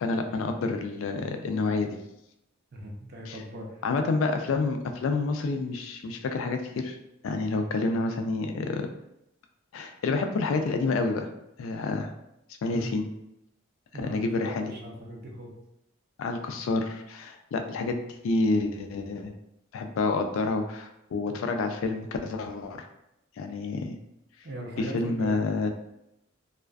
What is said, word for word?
فانا لا انا اقدر ال- النوعيه دي. مهم. طيب طب. عامه بقى افلام افلام مصري مش مش فاكر حاجات كتير. يعني لو اتكلمنا مثلا إيه، آه، اللي بحبه الحاجات القديمه قوي بقى. آه، اسماعيل ياسين، آه، لا نجيب لا الريحاني، مش عارف الحاجات دي خالص. علي الكسار. لا الحاجات دي آه، بحبها واقدرها و- واتفرج على الفيلم كذا مره يعني. هي في الحاجات فيلم ال... آه،